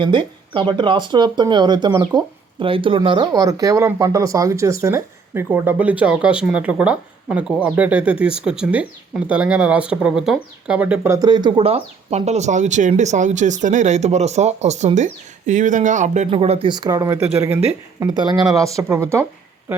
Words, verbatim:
జరిగింది. కాబట్టి రాష్ట్ర వ్యాప్తంగా ఎవరైతే మనకు రైతులు ఉన్నారో వారు కేవలం పంటలు సాగు చేస్తేనే మీకు డబ్బులు ఇచ్చే అవకాశం ఉన్నట్లు కూడా మనకు అప్డేట్ అయితే తీసుకొచ్చింది మన తెలంగాణ రాష్ట్ర ప్రభుత్వం. కాబట్టి ప్రతి రైతు కూడా పంటలు సాగు చేయండి, సాగు చేస్తేనే రైతు భరోసా వస్తుంది. ఈ విధంగా అప్డేట్ను కూడా తీసుకురావడం అయితే జరిగింది మన తెలంగాణ రాష్ట్ర ప్రభుత్వం.